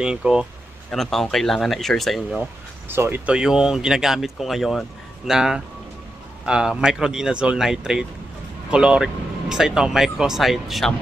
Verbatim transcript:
tingin ko meron pa akong kailangan na i-share sa inyo. So ito yung ginagamit ko ngayon na uh, microdinazole nitrate coloric, isa ito microcide shampoo.